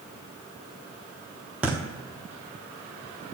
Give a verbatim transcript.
(no speech)